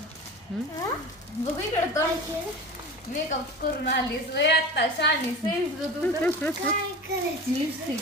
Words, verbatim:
बघू इकडं मेकअप करून आलीस वय आता शाळेत लिपस्टिक